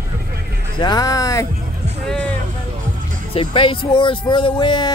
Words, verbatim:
Say hi. Say Base Wars for the win.